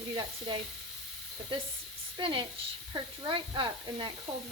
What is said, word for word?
do that today. But this spinach perked right up in that cold